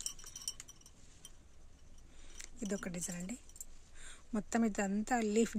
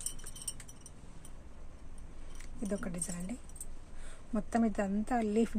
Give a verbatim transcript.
ఇదొక డిజైన్ అండి. మొత్తం ఇదంతా లీఫ్